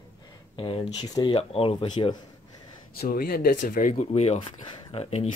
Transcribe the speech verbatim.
and shifted it up all over here. So yeah, that's a very good way of uh, and